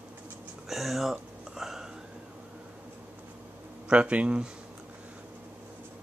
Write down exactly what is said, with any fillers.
Uh, prepping